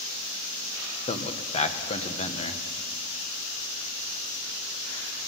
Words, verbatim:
Don't know what the back front and vent are.